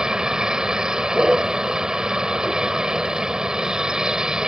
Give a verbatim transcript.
(no speech)